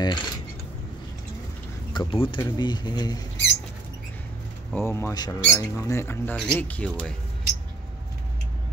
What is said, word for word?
कबूतर भी है। ओ माशाल्लाह, इन्होंने अंडा लेके हुए।